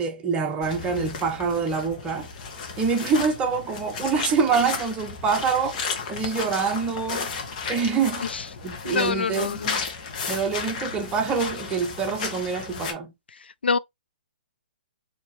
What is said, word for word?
le arrancan el pájaro de la boca. Y mi primo estuvo como una semana con su pájaro, así llorando. No, no, no. Me dolió mucho que el pájaro, que el perro se comiera su pájaro. No.